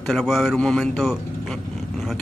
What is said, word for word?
Te la puede ver un momento.